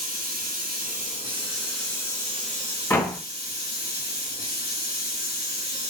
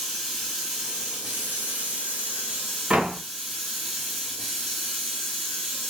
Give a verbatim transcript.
(no speech)